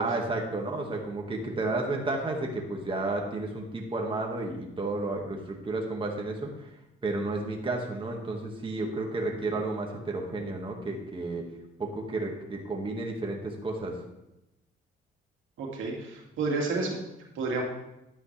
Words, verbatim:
Ah, exacto, ¿no? O sea, como que, que te da las ventajas de que pues ya tienes un tipo armado y, y todo lo, lo estructuras con base en eso, pero no es mi caso, ¿no? Entonces sí, yo creo que requiero algo más heterogéneo, ¿no? Que, que poco que, re- que combine diferentes cosas. Ok, podría ser eso. Podría.